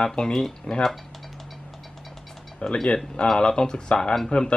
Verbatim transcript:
ตรงนี้นะครับรายละเอียดเราต้องศึกษากันเพิ่มเติม